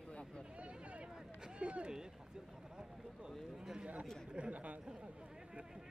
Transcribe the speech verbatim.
네, 박지원 다 필요도 없어요.